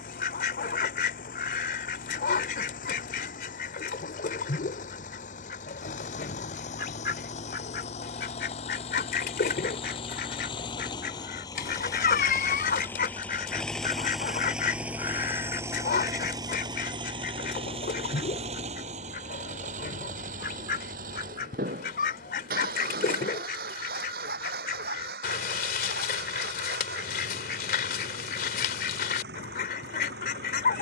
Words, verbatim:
(no speech)